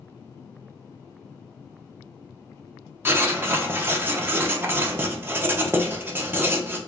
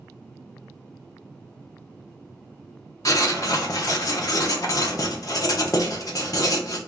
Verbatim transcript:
(no speech)